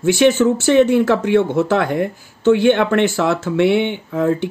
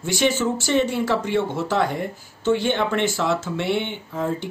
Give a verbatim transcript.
विशेष रूप से यदि इनका प्रयोग होता है तो ये अपने साथ में